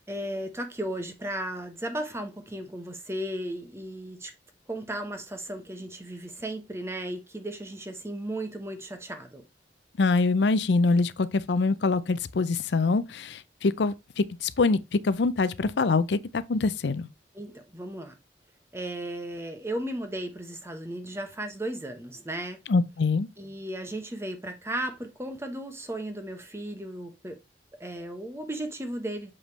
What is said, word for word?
Eh, tô aqui hoje pra desabafar um pouquinho com você e te contar uma situação que a gente vive sempre, né, e que deixa a gente, assim, muito, muito chateado. Ah, eu imagino. Olha, de qualquer forma, eu me coloco à disposição. Fico fique disponi fica à vontade para falar. O que que tá acontecendo? Então, vamos lá. Eh, eu me mudei para os Estados Unidos já faz dois anos, né, Ok. e a gente veio pra cá por conta do sonho do meu filho, pe eh, o objetivo dele